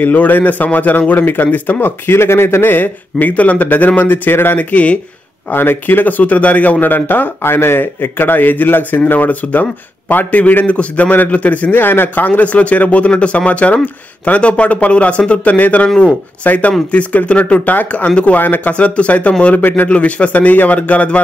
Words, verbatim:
Load అయిన సమాచారం కూడా మీకు అందిస్తాం. ఆ కీలక నేతనే మిగతా అంత డజన్ మంది చేరడానికి ఆయన కీలక సూత్రధారిగా ఉన్నాడంట. ఆయన ఎక్కడ ఏ జిల్లాకు చెందినవాడు చూద్దాం. పార్టీ వీడేందుకు సిద్ధమైనట్లు తెలిసింది. ఆయన కాంగ్రెస్ లో చేరబోతున్నట్టు సమాచారం. తనతో పాటు పలువురు అసంతృప్త నేతలను సైతం తీసుకెళ్తున్నట్టు టాక్. అందుకు ఆయన కసరత్తు సైతం మొదలుపెట్టినట్లు విశ్వసనీయ వర్గాల ద్వారా